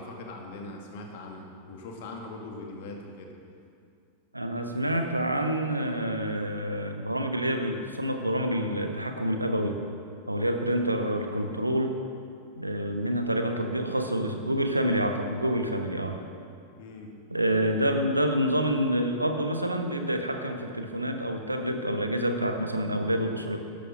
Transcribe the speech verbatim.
كده عندنا سمعت عنها وشفت عنها برضه فيديوهات وكده. انا سمعت عن برامج اللي هي بتصنع برامج التحكم النووي او هي بلندر كنترول، منها طيارات تطبيق خاص بالدول الفاميلي دول الفاميلي ده ده نظام الاب مثلا بيبدا يتحكم في التليفونات او التابلت او الاجهزه بتاعت مثلا اولاده واسرته.